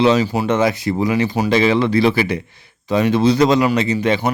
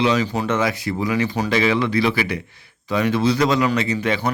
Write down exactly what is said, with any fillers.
আমি ফোনটা রাখছি বলে নি ফোনটা গেল দিল কেটে। তো আমি তো বুঝতে পারলাম না, কিন্তু এখন